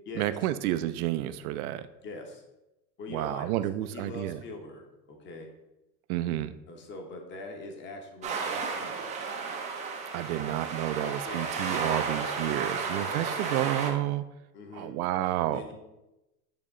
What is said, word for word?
Man, Yes. Quincy is a genius for that. Well, you know, Wow, I I wonder whose he loves idea. Spielberg, okay? Mhm. Uh, so but that is actually the documentary. I did not know that was E.T. all these years. You're a vegetable. Oh, Mhm, and wow.